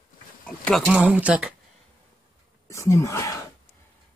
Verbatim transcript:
Как могу, так снимаю.